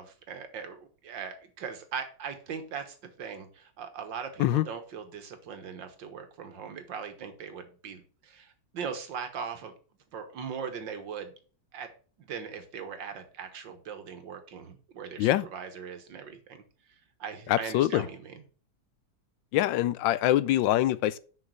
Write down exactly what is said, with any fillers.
Because I I think that's the thing. A a lot of people Mhm. don't feel disciplined enough to work from home. They probably think they would be, you know, slack off of for more than they would at than if they were at an actual building working where their Yeah, supervisor is and everything. I I understand absolutely. what you mean. Yeah, and I I would be lying if I